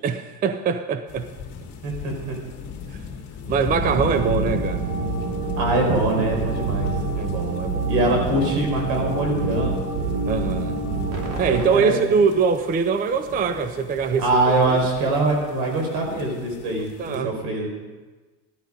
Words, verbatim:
Mas macarrão é bom, né, cara? Ah, é bom, né? É bom demais. É bom, é bom. E ela curte macarrão molho branco. Uhum. É, então esse do, do Alfredo ela vai gostar, cara. Se você pegar a receita. Ah, eu acho que ela vai, vai gostar mesmo desse daí, tá. Desse Alfredo.